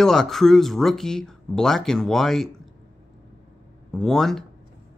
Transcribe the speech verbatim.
De La Cruz rookie, black and white, one.